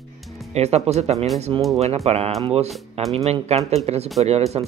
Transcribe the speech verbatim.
Esta pose también es muy buena para ambos. A mí me encanta el tren superior, es